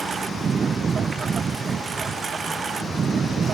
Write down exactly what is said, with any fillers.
(no speech)